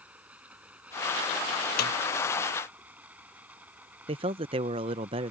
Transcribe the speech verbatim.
They felt that they were a little better